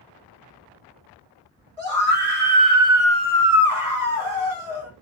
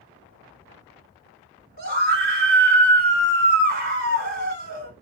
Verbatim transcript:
(no speech)